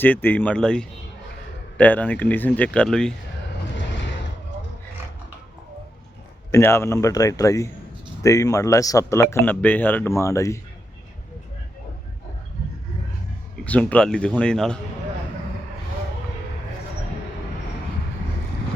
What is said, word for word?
ਛੇ ਤੇਈ ਮਾਡਲ ਆ ਜੀ। ਟਾਇਰਾਂ ਦੀ ਕੰਡੀਸ਼ਨ ਚੈੱਕ ਕਰ ਲਓ ਜੀ। ਪੰਜਾਬ ਨੰਬਰ ਟਰੈਕਟਰ ਹੈ ਜੀ। ਤੇਈ ਮਾਡਲ ਹੈ। ਸੱਤ ਲੱਖ ਨੱਬੇ ਹਜ਼ਾਰ ਡਿਮਾਂਡ ਆ ਜੀ। ਇੱਕ ਤੁਹਾਨੂੰ ਟਰਾਲੀ ਦਿਖਾਉਣੀ ਜੀ ਨਾਲ।